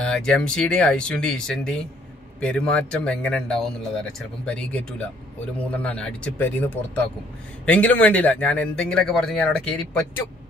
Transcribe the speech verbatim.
ജംഷീടെയും ഐശുവിന്റെയും ഈശന്റെയും പെരുമാറ്റം എങ്ങനെ ഉണ്ടാവും എന്നുള്ളതറിയാം. ചിലപ്പം പരി കയറ്റൂല, ഒരു മൂന്നെണ്ണാണ് അടിച്ച് പരിന്ന് പുറത്താക്കും. എങ്കിലും വേണ്ടിയില്ല, ഞാൻ എന്തെങ്കിലുമൊക്കെ പറഞ്ഞ് ഞാൻ അവിടെ കയറി പറ്റും.